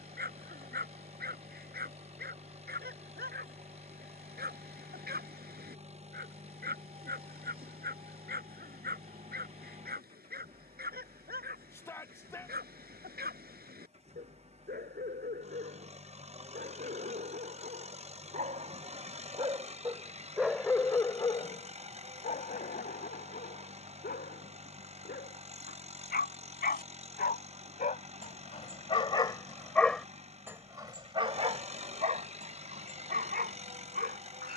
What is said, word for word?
Stand still!